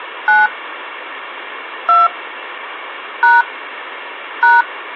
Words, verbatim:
(no speech)